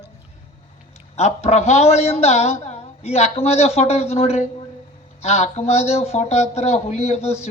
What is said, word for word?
ಆ ಪ್ರಭಾವಳಿಯಿಂದ ಈ ಅಕ್ಕಮಹಾದೇವ್ ಫೋಟೋ ಇರ್ತದೆ ನೋಡ್ರಿ, ಆ ಅಕ್ಕಮಹಾದೇವ್ ಫೋಟೋ ಹತ್ರ ಹುಲಿ ಇರ್ತದೆ.